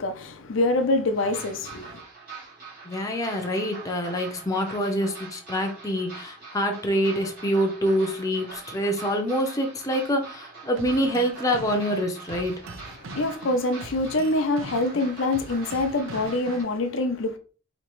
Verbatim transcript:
uh, wearable devices. Yeah, yeah, right. Uh, like smartwatches which track the heart rate, S p O two, sleep, stress. Almost it's like a, a mini health lab on your wrist, right? Yeah, of course, and future may have health implants inside the body, you know, monitoring glu-